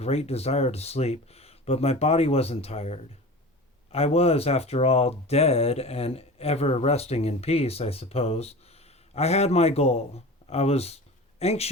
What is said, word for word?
great desire to sleep, but my body wasn't tired. I was, after all, dead and ever resting in peace, I suppose. I had my goal. I was anxious